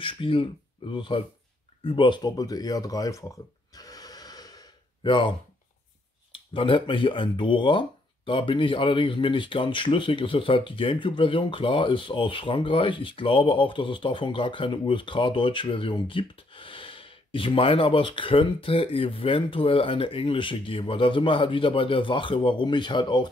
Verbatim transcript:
Spiel ist es halt übers Doppelte, eher Dreifache. Ja, dann hätten wir hier einen Dora. Da bin ich allerdings mir nicht ganz schlüssig. Es ist halt die Gamecube-Version, klar, ist aus Frankreich. Ich glaube auch, dass es davon gar keine U S K-Deutsch-Version gibt. Ich meine aber, es könnte eventuell eine englische geben, weil da sind wir halt wieder bei der Sache, warum ich halt auch